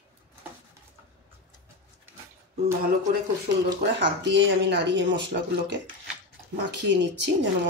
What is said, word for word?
ভালো করে খুব সুন্দর করে হাত দিয়ে আমি নাড়িয়ে মশলাগুলোকে মাখিয়ে নিচ্ছি যেন